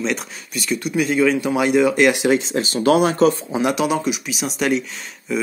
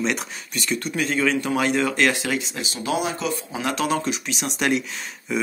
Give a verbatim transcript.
mettre, puisque toutes mes figurines Tomb Raider et Astérix, elles sont dans un coffre en attendant que je puisse installer euh,